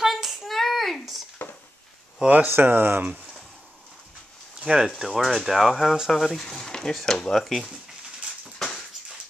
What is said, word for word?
Punch nerds. Awesome. You got a Dora Doll house already? You're so lucky.